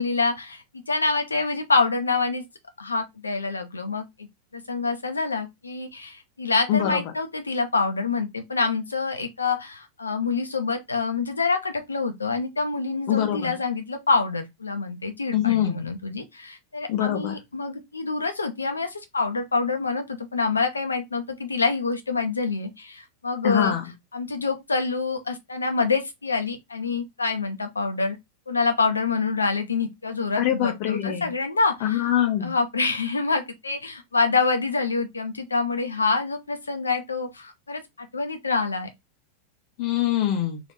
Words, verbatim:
मुलीला तिच्या नावाच्या ऐवजी पावडर नावानेच हाक द्यायला लागलो. मग एक प्रसंग असा झाला, की तिला तर माहीत बरोबर. नव्हते तिला पावडर म्हणते. पण आमचं एका अ, मुलीसोबत अ, म्हणजे जरा खटकलं होतं आणि त्या मुलीने जाऊन तिला बरोबर. सांगितलं, "पावडर तुला म्हणते, चिड-पाडली हं. म्हणून तुझी." तर आम्ही बरोबर. मग ती दूरच होती. आम्ही असंच पावडर, पावडर म्हणत होतो. पण आम्हाला काही माहीत नव्हतं, की तिला ही गोष्ट माहीत झाली आहे. मग अ, हां. आमचे जोक चालू असताना मध्येच ती आली आणि "काय म्हणता पावडर? कुणाला पावडर म्हणून राहिले?" तिने इतक्या जोरात अरे बापरे! बकवलं सगळ्यांना. हां. बापरे! मग ते वादावादी झाली होती आमची. त्यामुळे हा जो प्रसंग आहे तो खरंच आठवणीत राहिला आहे. हम्म.